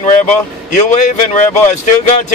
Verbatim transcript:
Rebel, you waving, Rebel. I still got